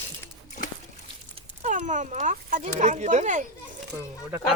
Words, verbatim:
মামা আজ জানতো না ওটা